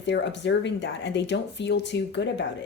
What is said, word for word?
they're observing that and they don't feel too good about it.